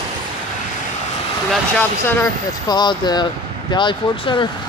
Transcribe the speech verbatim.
We got a shopping center. It's called the Valley Forge Center.